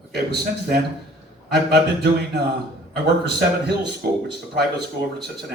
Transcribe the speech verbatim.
Okay, well, since then, I've, I've been doing, uh, I work for Seven Hills School, which is the private school over in Cincinnati.